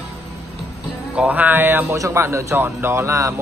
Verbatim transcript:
Có hai mẫu cho các bạn lựa chọn, đó là